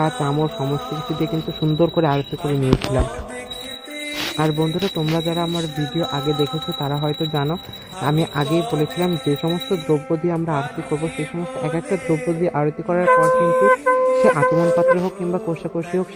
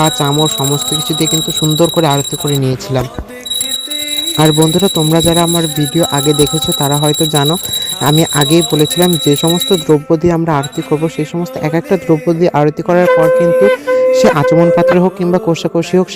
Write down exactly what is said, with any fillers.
চামচ সমস্ত কিছু দিয়ে কিন্তু সুন্দর করে আরতি করে নিয়েছিলাম। আর বন্ধুরা, তোমরা যারা আমার ভিডিও আগে দেখেছো তারা হয়তো জানো, আমি আগেই বলেছিলাম যে সমস্ত দ্রব্য দিয়ে আমরা আরতি করব সেই সমস্ত এক একটা দ্রব্য দিয়ে আরতি করার পর কিন্তু সে আচমন পাত্রে হোক কিংবা কোষাকষি হোক